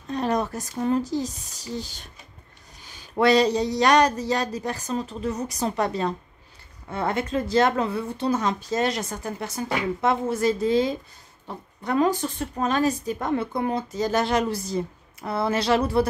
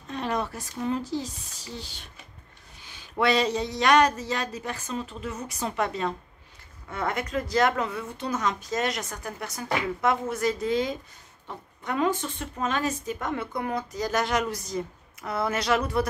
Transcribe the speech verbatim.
Alors, qu'est-ce qu'on nous dit ici? Ouais, il y, y, a, y a des personnes autour de vous qui sont pas bien. Euh, avec le diable, on veut vous tondre un piège. Il y a certaines personnes qui ne veulent pas vous aider. Donc, vraiment, sur ce point-là, n'hésitez pas à me commenter. Il y a de la jalousie. Euh, on est jaloux de votre